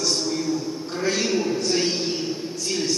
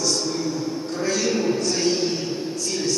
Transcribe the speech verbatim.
свою країну, це її цілісність.